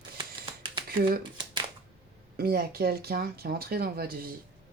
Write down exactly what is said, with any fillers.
qu'il y a quelqu'un qui est entré dans votre vie